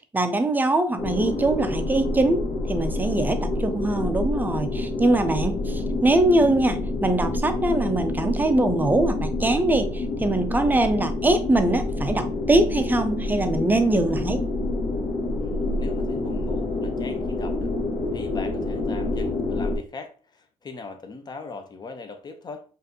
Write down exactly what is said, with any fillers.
Là đánh dấu hoặc là ghi chú lại cái ý chính thì mình sẽ dễ tập trung hơn, đúng rồi. Nhưng mà bạn, nếu như nha, mình đọc sách á, mà mình cảm thấy buồn ngủ hoặc là chán đi, thì mình có nên là ép mình á, phải đọc tiếp hay không? Hay là mình nên dừng lại? Nếu mà thấy buồn ngủ hoặc là chán khi đọc thì bạn có thể tạm dừng và làm việc khác. Khi nào mà tỉnh táo rồi thì quay lại đọc tiếp thôi.